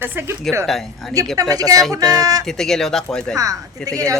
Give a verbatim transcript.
तसं gift gift आहे आणि गिफ्ट म्हणजे काय पुन्हा तिथे गेल्यावर दाखवायचं आहे. तिथे गेल्यावर